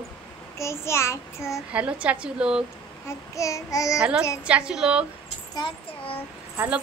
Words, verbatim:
कैसे आते? हेलो चाचू लोग, हेलो चाचू लोग, हेलो